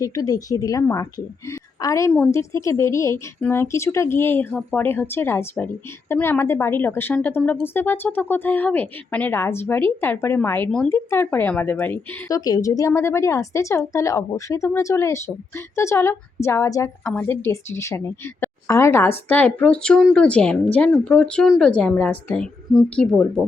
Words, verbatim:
একটু দেখিয়ে দিলাম মাকে। আর এই মন্দির থেকে বেরিয়েই কিছুটা গিয়ে পরে হচ্ছে রাজবাড়ি। তার মানে আমাদের বাড়ির লোকেশনটা তোমরা বুঝতে পারছো তো কোথায় হবে, মানে রাজবাড়ি, তারপরে মায়ের মন্দির, তারপরে আমাদের বাড়ি। তো কেউ যদি আমাদের বাড়ি আসতে চাও তাহলে অবশ্যই তোমরা চলে এসো। তো চলো যাওয়া যাক আমাদের ডেস্টিনেশানে। আর রাস্তায় প্রচণ্ড জ্যাম, জানো, প্রচণ্ড জ্যাম রাস্তায়, কি বলবো।